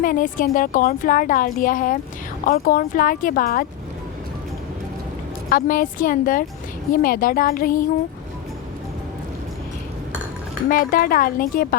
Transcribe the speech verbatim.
मैंने इसके अंदर कॉर्नफ्लावर डाल दिया है और कॉर्नफ्लावर के बाद अब मैं इसके अंदर ये मैदा डाल रही हूँ। मैदा डालने के बाद